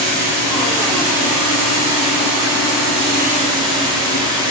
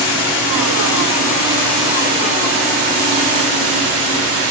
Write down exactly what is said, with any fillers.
(no speech)